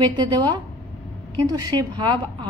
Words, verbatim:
পেতে দেওয়া, কিন্তু সে ভাব